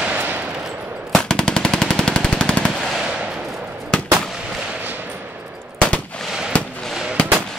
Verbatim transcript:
(no speech)